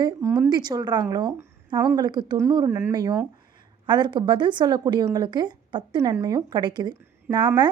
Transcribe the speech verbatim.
முந்தி சொல்கிறாங்களோ அவங்களுக்கு தொண்ணூறு நன்மையும், அதற்கு பதில் சொல்லக்கூடியவங்களுக்கு பத்து நன்மையும் கிடைக்குது. நாம்